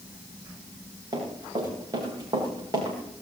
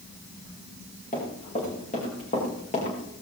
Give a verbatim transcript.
(no speech)